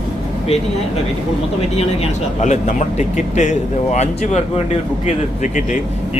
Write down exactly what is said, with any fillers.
അല്ല, നമ്മുടെ ടിക്കറ്റ് അഞ്ച് പേർക്ക് വേണ്ടി ബുക്ക് ചെയ്ത ടിക്കറ്റ്